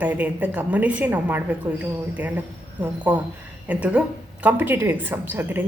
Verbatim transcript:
ಇದೆ ಅಂತ ಗಮನಿಸಿ ನಾವು ಮಾಡಬೇಕು. ಇದು ಇದು ಎಂಥದ್ದು ಕಾಂಪಿಟೇಟಿವ್ ಎಕ್ಸಾಮ್ಸ್. ಅದರಿಂದ